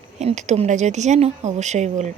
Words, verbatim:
কিন্তু তোমরা যদি জানো অবশ্যই বলবে।